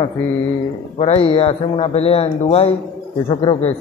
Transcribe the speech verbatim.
Si por ahí hacemos una pelea en Dubái, que yo creo que